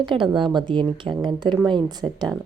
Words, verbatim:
കിടന്നാൽ മതി. എനിക്ക് അങ്ങനത്തെ ഒരു മൈൻഡ് സെറ്റാണ്.